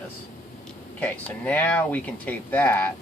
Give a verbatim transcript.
Okay, so now we can tape that.